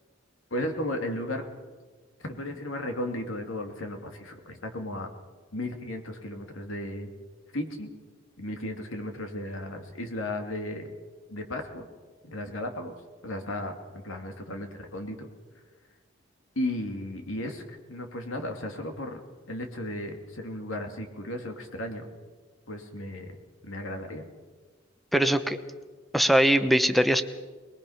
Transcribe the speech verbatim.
Pues es como el lugar, se podría decir, más recóndito de todo el Océano Pacífico. Está como a mil quinientos kilómetros de Fiji y mil quinientos kilómetros de las islas de, de Pascua, de las Galápagos. O sea, está, en plan, es totalmente recóndito. Y, y es, no, pues nada, o sea, solo por el hecho de ser un lugar así curioso, extraño, pues me, me agradaría. Pero eso que, o sea, ahí visitarías